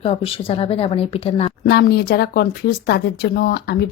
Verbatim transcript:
অবশ্যই জানাবেন এবং এই পিঠার নাম নাম নিয়ে যারা কনফিউজ তাদের জন্য আমি